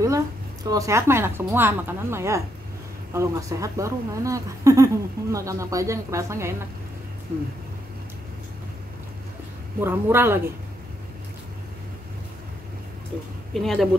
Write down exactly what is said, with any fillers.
Alhamdulillah, kalau sehat mah enak semua makanan mah ya. Kalau nggak sehat baru nggak enak. Makan apa aja yang kerasa nggak enak. Hmm. Murah-murah lagi. Tuh, ini ada but